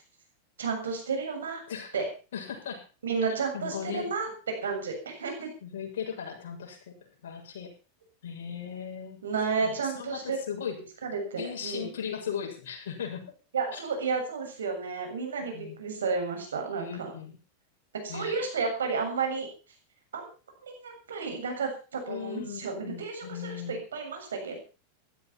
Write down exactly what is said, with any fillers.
ちゃんとしてるよなって。みんなちゃんとしてるなって感じ。向いてるからちゃんとしてる。素晴らしい。へえ。ねえ、ちゃんとしてすごい疲れて。変身プリがすごいですね。いや、そう、いや、そうですよね。みんなにびっくりされました。なんか。なんかそういう人やっぱりあんまり、あんまりやっぱりいなかったと思うんですよ。転職する人いっぱいいましたけど。